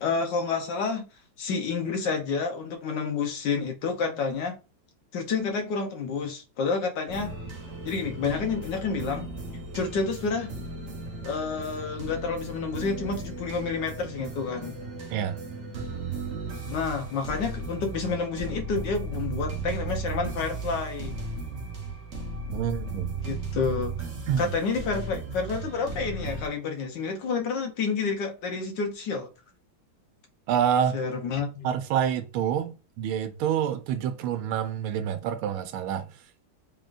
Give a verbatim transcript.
Eh, kalau nggak salah si Inggris saja untuk menembusin itu katanya Churchill katanya kurang tembus. Padahal katanya jadi gini, kebanyakan yang banyak yang bilang Churchill itu sebenarnya eh, nggak terlalu bisa menembusnya, cuma tujuh puluh lima milimeter sih itu kan. Iya. Nah makanya untuk bisa menembusin itu dia membuat tank namanya Sherman Firefly. Hmm. Gitu. Katanya di Firefly, Firefly itu berapa ini ya kalibernya? Singkatku kaliber itu tinggi dari dari si Churchill. Uh, Sherman Firefly itu dia itu tujuh puluh enam milimeter kalau nggak salah.